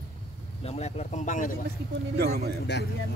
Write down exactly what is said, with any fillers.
Udah mulai keluar kembang itu, Pak. Meskipun ini udah, udah.